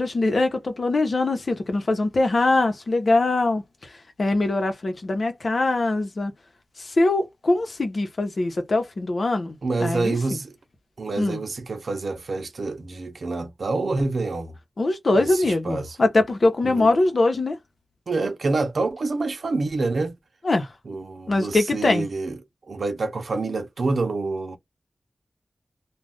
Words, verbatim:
chinês. É que eu tô planejando assim, eu tô querendo fazer um terraço legal, é, melhorar a frente da minha casa. Se eu conseguir fazer isso até o fim do ano, Mas aí aí sim. você, mas aí Hum, você quer fazer a festa de que Natal ou Réveillon os dois, nesse amigo. espaço? Até porque eu Hum. comemoro os dois, né? É, porque Natal é uma coisa mais família, né? É, Hum, mas o que que tem? Você vai estar com a família toda no,